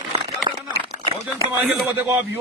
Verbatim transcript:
बहुजन समाज के लोगों देखो आप